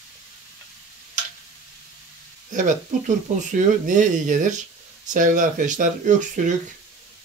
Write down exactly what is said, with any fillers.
Evet, bu turpun suyu neye iyi gelir? Sevgili arkadaşlar, öksürük,